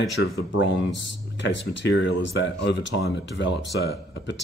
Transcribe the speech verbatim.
The nature of the bronze case material is that over time it develops a, a particular